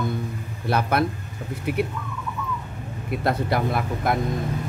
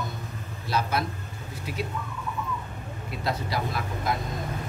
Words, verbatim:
delapan lebih sedikit kita sudah melakukan